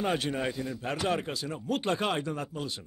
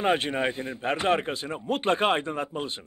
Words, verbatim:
cinayetinin perde arkasını mutlaka aydınlatmalısınız.